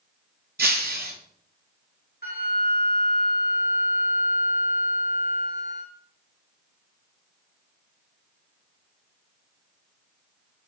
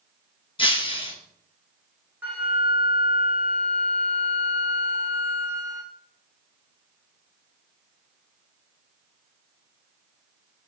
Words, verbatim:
(no speech)